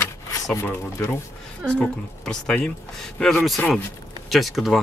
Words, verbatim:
с собой его беру. Uh-huh. Сколько мы простоим. Ну, я думаю, все равно часика два.